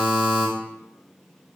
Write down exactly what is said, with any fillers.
(no speech)